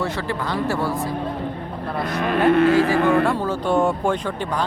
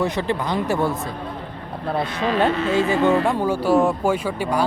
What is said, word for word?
পঁয়ষট্টি ভাঙতে বলছে, আপনারা শুনলেন। এই যে গরুটা মূলত পঁয়ষট্টি ভাঙ